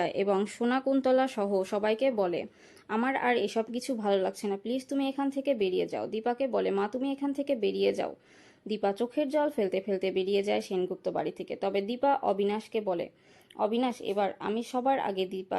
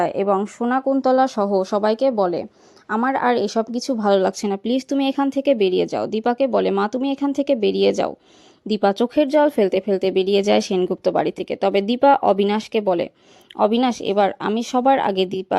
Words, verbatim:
এবং সোনাকুন্তলা সহ সবাইকে বলে, আমার আর এসব কিছু ভালো লাগছে না, প্লিজ তুমি এখান থেকে বেরিয়ে যাও। দীপাকে বলে, মা তুমি এখান থেকে বেরিয়ে যাও। দীপা চোখের জল ফেলতে ফেলতে বেরিয়ে যায় সেনগুপ্ত বাড়ি থেকে। তবে দীপা অবিনাশকে বলে, অবিনাশ এবার আমি সবার আগে দীপা